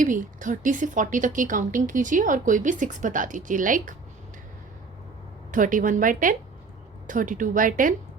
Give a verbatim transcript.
भी थर्टी से फोर्टी तक की काउंटिंग कीजिए और कोई भी सिक्स बता दीजिए, like thirty one by ten, thirty two by ten,